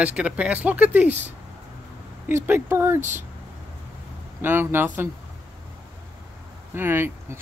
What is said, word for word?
Let's get a pass. Look at these. These big birds. No, nothing. All right.